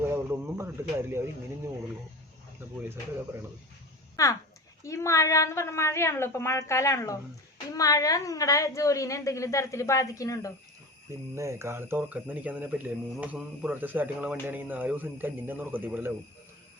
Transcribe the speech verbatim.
അവരുടെ ഒന്നും പറഞ്ഞിട്ട് കാര്യമില്ല, അവർ ഇങ്ങനെ ഓടുന്നു പോലീസുകാരൊക്കെ പറയണത്. ആ ഈ മഴ എന്ന് പറഞ്ഞ മഴയാണല്ലോ, ഇപ്പൊ മഴക്കാലാണല്ലോ, ഈ മഴ നിങ്ങളുടെ ജോലിനെ എന്തെങ്കിലും തരത്തിൽ ബാധിക്കുന്നുണ്ടോ? പിന്നെ കാലത്ത് ഉറക്കത്തിന് എനിക്കാൻ തന്നെ പറ്റില്ലേ. മൂന്ന് ദിവസം പുലർച്ചെ സ്റ്റാർട്ടിങ്ങുള്ള വണ്ടിയാണെങ്കിൽ നാല് ദിവസം എനിക്ക് അഞ്ചിൻ്റെ ഉറക്കത്തിൽ കൂടെ ആവും.